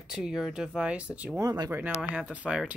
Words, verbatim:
to your device that you want. Like right now I have the Fire T